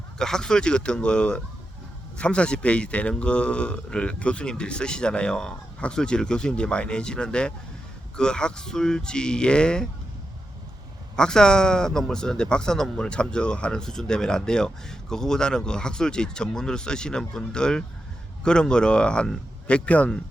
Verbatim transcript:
그 학술지 같은 거 삼사십 페이지 되는 거를 교수님들이 쓰시잖아요. 학술지를 교수님들이 많이 내시는데 그 학술지에 박사 논문 쓰는데 박사 논문을 참조하는 수준 되면 안 돼요. 그거보다는 그 학술지 전문으로 쓰시는 분들 그런 거를 한 백 편